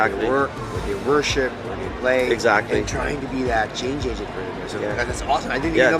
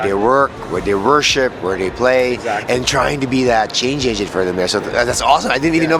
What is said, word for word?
They work, where they worship, where they play, exactly. and trying to be that change agent for them there. So that's awesome. I didn't yeah. even know